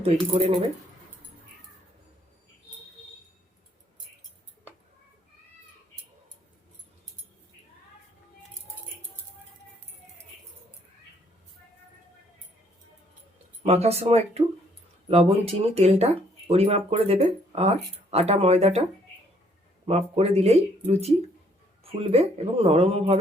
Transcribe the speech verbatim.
তৈরি করে নেবেন। মাখার সময় একটু লবণ, চিনি, তেলটা পরিমাপ করে দেবে, আর আটা ময়দাটা মাপ করে দিলেই লুচি ফুলবে এবং নরমও হবে।